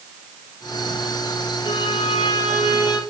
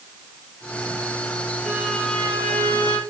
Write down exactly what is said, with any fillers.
(no speech)